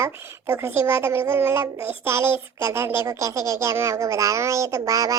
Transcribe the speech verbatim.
तो खुशी बहुत है बिल्कुल, मतलब स्टाइलिश कलर देखो कैसे करके मैं आपको बता रहा हूँ। ये तो बार बार